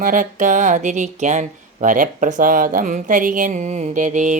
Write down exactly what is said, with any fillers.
മറക്കാതിരിക്കാൻ വരപ്രസാദം തരികെൻ്റെ ദേവി.